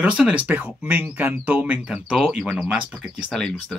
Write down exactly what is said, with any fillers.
rostro en el espejo, me encantó, me encantó. Y bueno, más porque aquí está la ilustración